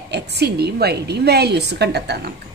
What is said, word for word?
എക്സിന്റെയും വൈയുടെയും values കണ്ടെത്താം നമുക്ക്.